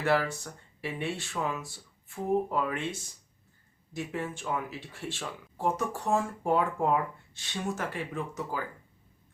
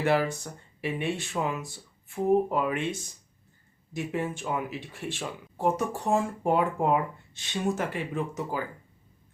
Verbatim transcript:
Whether a nation's full or rich depends on education. কতক্ষণ পর পর শিমু তাকে বিরক্ত করে?